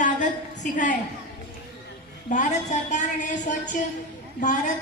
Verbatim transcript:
आदत सिखाएं। भारत सरकार ने स्वच्छ भारत